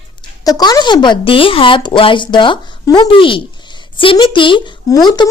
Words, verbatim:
ତ କଣ ହେବ they have watched the movie। ସେମିତି ମୁଁ